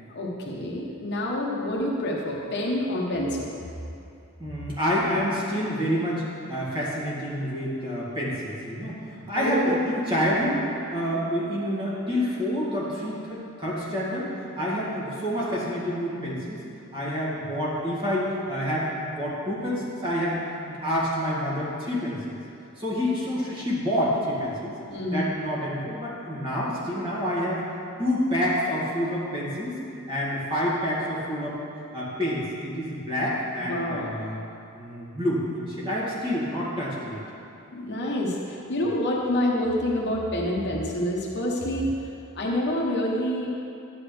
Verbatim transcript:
Okay, now what do you prefer, pen or pencil? Mm, I am still very much uh, fascinating with uh, pencils. You know, I have a childhood uh, in uh, till fourth or three, th- third standard. I have so much fascinated with pencils. I have bought if I uh, have bought two pencils, I have asked my mother three pencils. So he so she she bought three pencils. That Mm-hmm. not anymore. But now still now I have two packs of full of pencils and five packs of full of uh, pens. It is black and Wow. uh, mm, blue. It- I have still not touched it. Nice. You know what my whole thing about pen and pencil is? Firstly, I never really